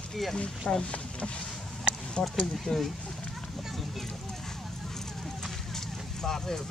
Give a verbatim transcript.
Hot thing to